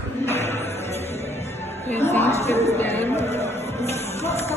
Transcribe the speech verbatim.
Presente pelo